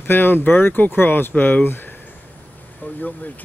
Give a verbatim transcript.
Pound vertical crossbow. Oh, you want me to